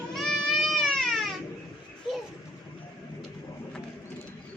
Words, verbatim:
(no speech)